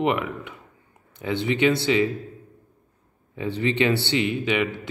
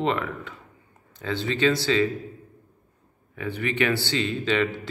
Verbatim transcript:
world. As we can say, as we can see that